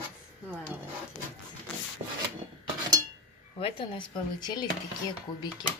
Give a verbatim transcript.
Молодец. Вот у нас получились такие кубики.